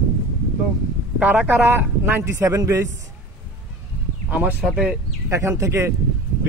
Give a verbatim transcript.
তো কারা কারা নাইনটি সেভেন বেস আমার সাথে এখান থেকে